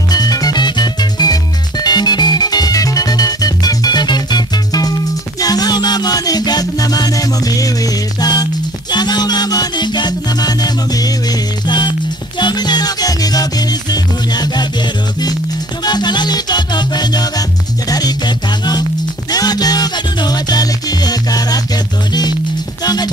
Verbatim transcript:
(no speech)